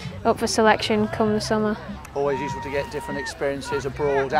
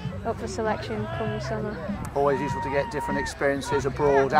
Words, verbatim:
Up for selection come the summer. Always useful to get different experiences abroad.